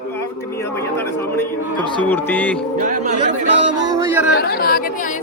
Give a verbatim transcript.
ਕਿੰਨੀਆਂ ਪਈਆਂ ਤੁਹਾਡੇ ਸਾਹਮਣੇ ਹੀ ਖੂਬਸੂਰਤੀ ਯਾਰ